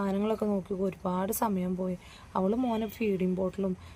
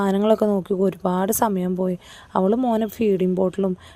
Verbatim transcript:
സാധനങ്ങളൊക്കെ നോക്കി ഒരുപാട് സമയം പോയി. അവൾ മോനെ ഫീഡിങ് ബോട്ടിലും